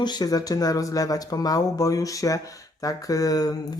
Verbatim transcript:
Już się zaczyna rozlewać pomału, bo już się tak